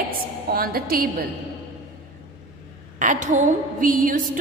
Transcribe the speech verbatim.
on the table. At home, we used to